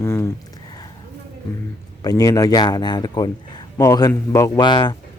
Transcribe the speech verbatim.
อืมอืมไปยืนเอายานะทุกคนหมอเพิ่นบอกว่า